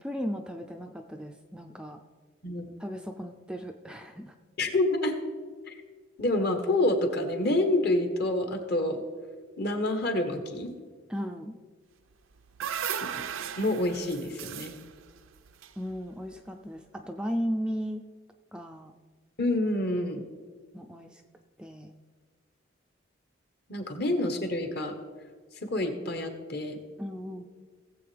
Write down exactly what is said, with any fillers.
プリンも食べてなかったです。なんか、うん。食べ損なってる。でもまあ、フォーとかね、麺類と、あと、生春巻きうん。も美味しいですよね。うん、美味しかったです。あと、バインミーとかうんうんうん。も美味しくて。なんか麺の種類がすごいいっぱいあって、うんうん。